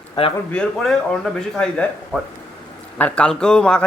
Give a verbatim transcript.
আর এখন বিয়ের পরে অন্যটা বেশি খাই দেয়। আর কালকেও মা